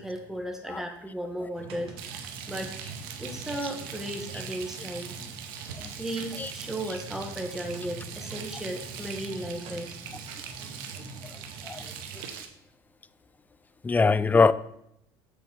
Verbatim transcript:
help for us adapt to warmer waters, but it's a race against time. Reefs show us how fragile yet essential marine life is. Yeah, you know,